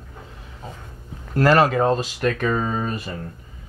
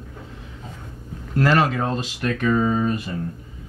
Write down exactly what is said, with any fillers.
And then I'll get all the stickers and